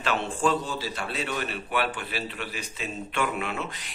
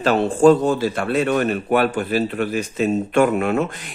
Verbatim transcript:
un juego de tablero en el cual, pues dentro de este entorno, ¿no?